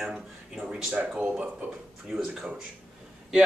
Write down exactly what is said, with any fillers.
you know, reach that goal, but, but for you as a coach?